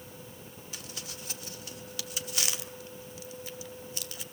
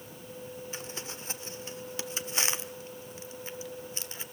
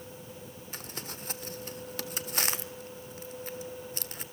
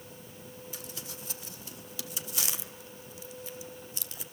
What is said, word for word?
(no speech)